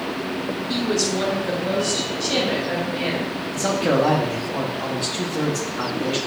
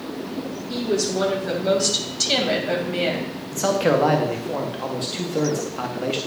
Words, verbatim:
He was one of the most timid of men. South Carolina, they formed almost two-thirds of the population